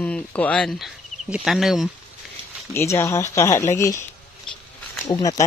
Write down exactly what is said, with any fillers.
kuan gitanom gijah kahat lagi ug nata